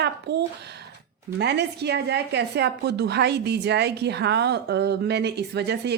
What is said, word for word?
आपको मैनेज किया जाए, कैसे आपको दुहाई दी जाए कि हाँ आ, मैंने इस वजह से ये